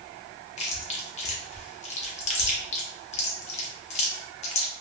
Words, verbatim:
(no speech)